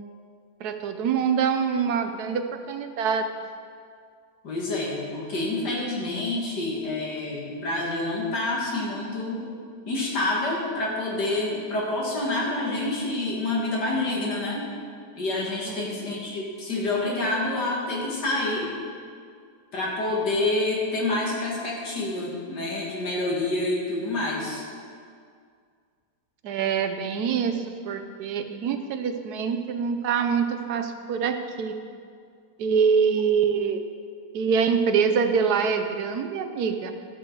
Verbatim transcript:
Para todo mundo é uma grande oportunidade. Pois é, porque infelizmente, eh, o Brasil não está assim muito instável para poder proporcionar para a gente uma vida mais digna, né? E a gente tem que, a gente se vê obrigado a ter que sair para poder ter mais perspectiva, né, de melhoria e tudo mais. É bem isso, porque infelizmente não está muito fácil por aqui. E, e a empresa de lá é grande, amiga?